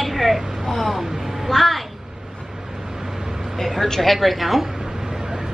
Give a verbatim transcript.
It hurt. Oh man. Why? It hurts your head right now?